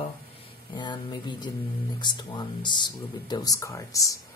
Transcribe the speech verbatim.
and maybe the next ones will be those cards.